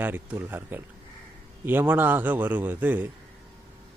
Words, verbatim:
தயாரித்துள்ளார்கள். யமனாக வருவது